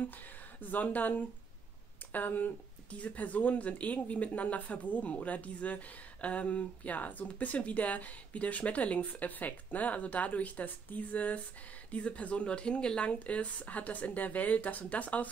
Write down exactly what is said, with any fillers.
sondern ähm, diese Personen sind irgendwie miteinander verwoben oder diese, ähm, ja, so ein bisschen wie der, wie der Schmetterlingseffekt, ne? Also dadurch, dass dieses, diese Person dorthin gelangt ist, hat das in der Welt das und das aus,